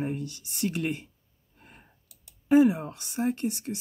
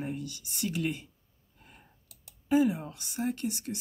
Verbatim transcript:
Siglé. Alors, ça, qu'est-ce que